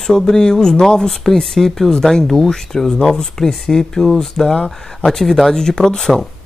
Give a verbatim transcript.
sobre os novos princípios da indústria, os novos princípios da atividade de produção.